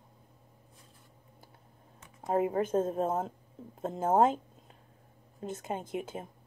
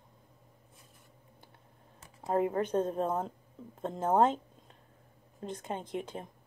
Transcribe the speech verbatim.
Our reverse is a Vanillite, which is kind of cute too.